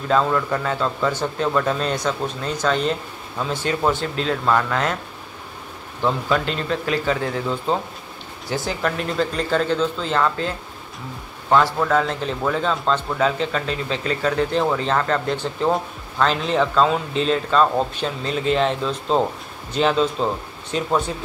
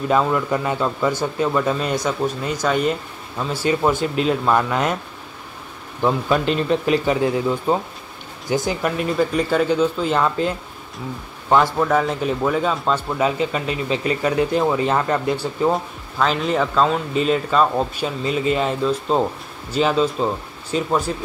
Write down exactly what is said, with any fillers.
Download करना है तो आप कर सकते हो, बट हमें ऐसा कुछ नहीं चाहिए, हमें सिर्फ और सिर्फ डिलीट मारना है। तो हम कंटिन्यू पे क्लिक कर देते दोस्तों। जैसे कंटिन्यू पे क्लिक करके दोस्तों यहाँ पे पासपोर्ट डालने के लिए बोलेगा, हम पासपोर्ट डाल के कंटिन्यू पे क्लिक कर देते हैं और यहाँ पे आप देख सकते हो फाइनली अकाउंट डिलीट का ऑप्शन मिल गया है दोस्तों। जी हाँ दोस्तों, सिर्फ और सिर्फ